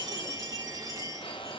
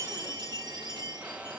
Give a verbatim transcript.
(no speech)